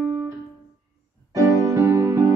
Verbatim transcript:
(no speech)